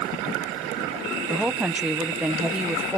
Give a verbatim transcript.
The whole country would have been heavy with